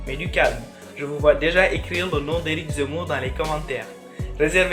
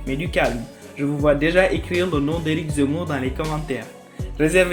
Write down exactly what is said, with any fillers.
Mais du calme, je vous vois déjà écrire le nom d'Éric Zemmour dans les commentaires. Réservez